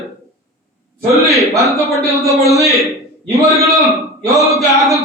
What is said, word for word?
சொல்லி வருத்தப்பட்டு இருந்த பொழுது இவர்களும் யோபுக்கு ஆறுதல்